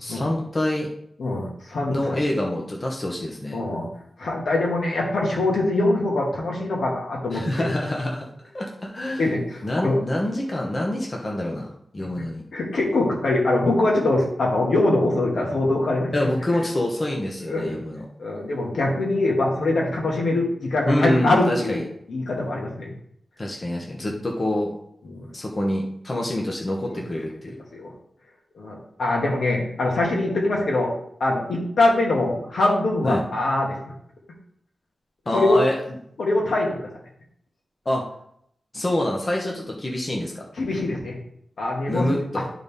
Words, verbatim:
さん体うん、三の映画もちょっと出してほしいですね。うん、反対でもね、やっぱり小説読む方が楽しいのかなと思って。でね、こ何、の何時間、何日かかんだろうな、読むのに。結構かかり、あの僕はちょっとあの読むの遅いから相当かかりまいや、したけどね。僕もちょっと遅いんですよね、読むの。うん、でも逆に言えば、それだけ楽しめる時間うがああん、るっていう確かに。言い方もありますね。確かに確かに。ずっとこうん、う、そこに楽しみとして残ってくれるっていう。いますよ。うん、あー、でもね、あの最初に言っときますけど、あのいったんめの半分ははい。あーです。それを、ああ、え、それを耐えてください。あ、そうなの。最初ちょっと厳しいんですか？厳しいですね。あ、寝むむっも、あ、と。